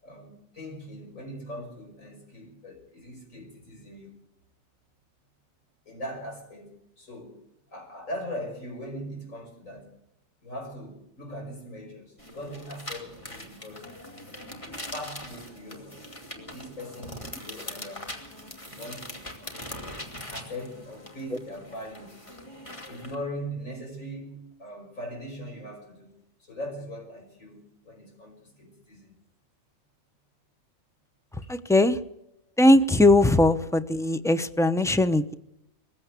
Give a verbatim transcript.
um, thinking when it comes to uh, scape, but is it skepticism you in that aspect. So uh, uh, that's what I feel when it comes to that. You have to look at these measures. It doesn't accept you because it's fast paced to you. This person will uh, want to accept or face their values, ignoring the necessary uh, validation you have to do. So that is what I feel when it comes to skepticism. Okay. Thank you for for the explanation again.